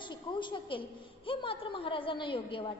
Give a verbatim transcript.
शिकवू शकेल हे मात्र महाराजांना योग्य वाटले.